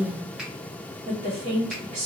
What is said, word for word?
with the faint